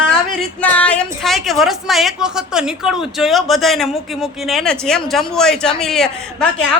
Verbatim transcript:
આવી રીતના એમ થાય કે વર્ષમાં એક વખત તો નીકળવું જ જોઈએ બધાને મૂકી મૂકીને એને જેમ જમવું હોય જમી લે બાકી